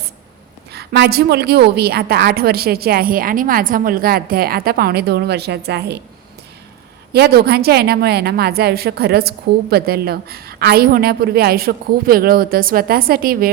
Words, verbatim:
माझी मुलगी ओवी आता आठ वर्षाची आहे आणि माझा मुलगा अध्याय आता पावणे दोन वर्षाचा आहे. या दोघांच्या येण्यामुळे ना माझं आयुष्य खरंच खूप बदललं. आई होण्यापूर्वी आयुष्य खूप वेगळं होतं. स्वतःसाठी वेळ